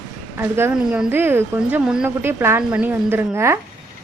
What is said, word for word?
அதுக்காக நீங்கள் வந்து கொஞ்சம் முன்னக்கூட்டியே பிளான் பண்ணி வந்துடுங்க.